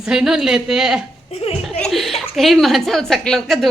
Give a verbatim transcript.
सही नो लेते हैं कहीं माचा सकल का